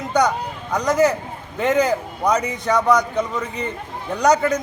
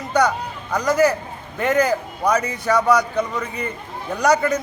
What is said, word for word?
ಅಂತ ಅಲ್ಲದೆ ಬೇರೆ ವಾಡಿ, ಶಾಬಾದ್, ಕಲಬುರಗಿ ಎಲ್ಲ ಕಡೆ